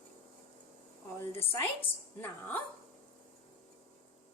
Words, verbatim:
all the sides. Now